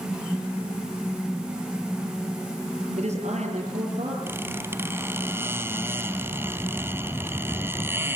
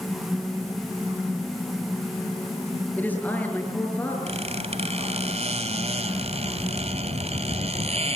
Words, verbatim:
It is I and my poor father.